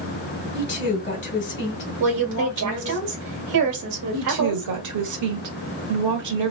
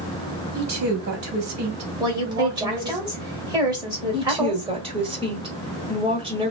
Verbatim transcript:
He too got to his feet. Well, you played Jackstones? Here are some smooth pebbles. He too got to his feet and walked nervously.